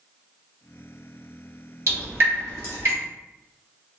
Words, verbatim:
(no speech)